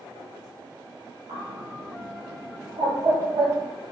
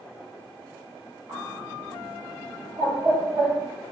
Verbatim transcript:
(no speech)